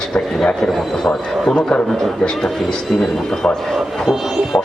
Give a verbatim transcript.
দেশটা ইরাকের মতো হয়, কোনো কারণে যদি দেশটা ফিলিস্তিনের মতো হয়, খুব